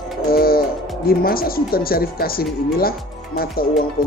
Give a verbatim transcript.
Eh, di masa Sultan Syarif Qasim inilah mata uang